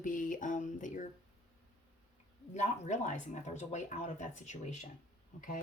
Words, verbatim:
be um, that you're not realizing that there's a way out of that situation, okay?